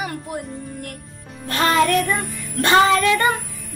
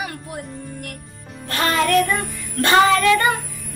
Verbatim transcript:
പൊന്ന് ഭാരതം ഭാരതം